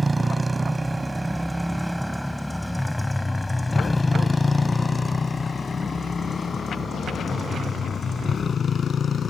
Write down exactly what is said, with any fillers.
(no speech)